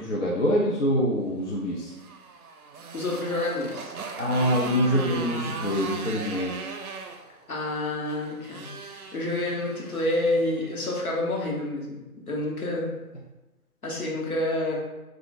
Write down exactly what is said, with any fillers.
Os jogadores ou os zumbis? Os outros jogadores. Ah, eu não joguei no multiplayer, infelizmente. Ah, eu joguei no multiplayer e eu só ficava morrendo mesmo. Eu nunca, assim, nunca